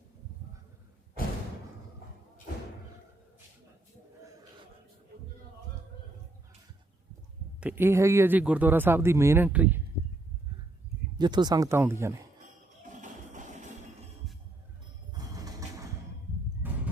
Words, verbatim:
ਤੇ ਇਹ ਹੈਗੀ ਆ ਜੀ ਗੁਰਦੁਆਰਾ ਸਾਹਿਬ ਦੀ ਮੇਨ ਐਂਟਰੀ, ਜਿੱਥੋਂ ਸੰਗਤਾਂ ਆਉਂਦੀਆਂ ਨੇ।